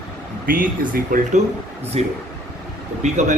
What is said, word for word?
b is equal to zero. तो b का